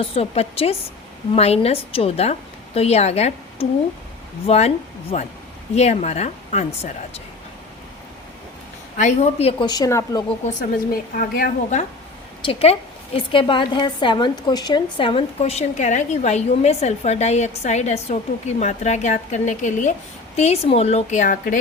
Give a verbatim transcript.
दो सौ पच्चीस माइनस चौदह, तो ये आ गया टू वन वन, ये हमारा आंसर आ जाएगा। आई होप ये क्वेश्चन आप लोगों को समझ में आ गया होगा। ठीक है, इसके बाद है सेवन्थ क्वेश्चन। सेवन्थ क्वेश्चन कह रहा है कि वायु में sulphur dioxide S O two की मात्रा ज्ञात करने के लिए तीस मोलों के आंकड़े